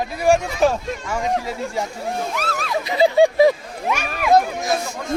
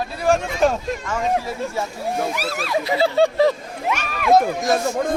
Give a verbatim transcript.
আমাকে ঠেলে দিয়েছি।